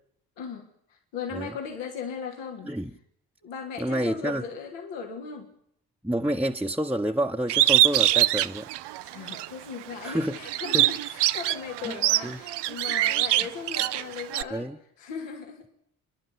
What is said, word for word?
Ờ, rồi năm nay Đấy. có định ra trường hay là không? Ba mẹ Năm chắc nay sốt thì chắc ruột là dữ lắm rồi, đúng không? bố mẹ em chỉ sốt ruột lấy vợ thôi chứ không sốt ruột ra trường chị ạ. Ôi xin vãi. Sao cái này tuổi mà mà lại lấy sốt ruột ra lấy vợ ấy. Đấy.